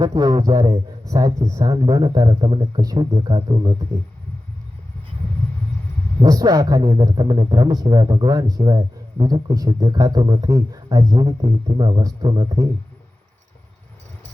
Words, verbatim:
જ્યારે સાચી સાંજ લો ને ત્યારે તમને કશું દેખાતું નથી. વિશ્વ આખાની અંદર તમને બ્રહ્મ સિવાય ભગવાન સિવાય બીજું કશું દેખાતું નથી. આ જેવી તેમાં વસ્તુ નથી.